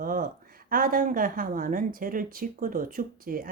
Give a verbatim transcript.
아담과 하와는 죄를 짓고도 죽지